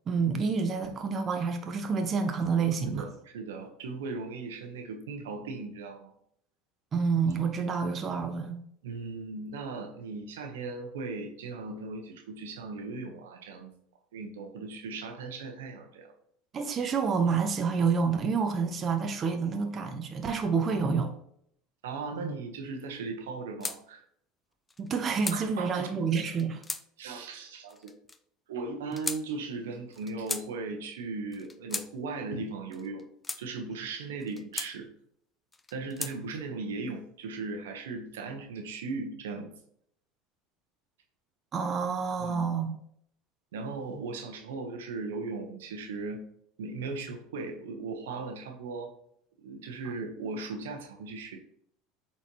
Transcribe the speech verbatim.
嗯，你一直在空调房里还是不是特别健康的类型嘛？是的，是的，就是会容易生那个空调病，你知道吗？嗯，我知道，有所耳闻。嗯，那你夏天会经常和朋友一起出去，像游游泳啊这样子吗运动，或者去沙滩晒太阳这样？哎，其实我蛮喜欢游泳的，因为我很喜欢在水里的那个感觉，但是我不会游泳。啊，那你就是在水里泡着吗？对，基本上就是一个是。了解了解。我一般就是跟朋友会去那种户外的地方游泳，就是不是室内的泳池，但是但是不是那种野泳，就是还是在安全的区域这样子。嗯。哦，然后我小时候就是游泳，其实没没有学会，我我花了差不多，呃就是我暑假才会去学。